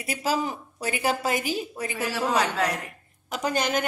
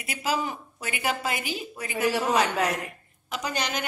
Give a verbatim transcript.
ഇതിപ്പം ഒരു കപ്പ് അരി ഒരു കപ്പ് മൺപയർ. അപ്പം ഞാനൊരു